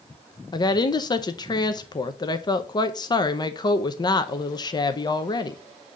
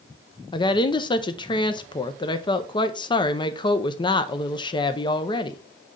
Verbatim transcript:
I got into such a transport that I felt quite sorry my coat was not a little shabby already.